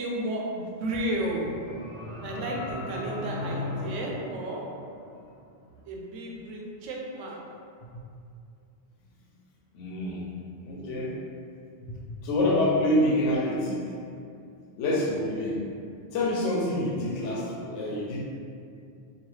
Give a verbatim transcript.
feel more real. I like the calendar idea or a big green check mark. Mm, okay. So what about playing the inner critic? Let's role play. Tell me something you did last uh, you did